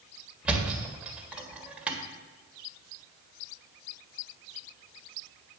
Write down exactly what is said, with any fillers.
(no speech)